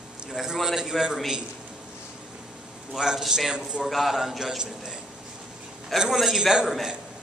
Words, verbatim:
You know, everyone that you ever meet will have to stand before God on Judgment Day. Everyone that you've ever met